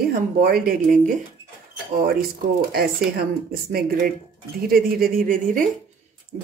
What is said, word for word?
हम boiled egg लेंगे और इसको ऐसे हम इसमें ग्रेट धीरे धीरे धीरे धीरे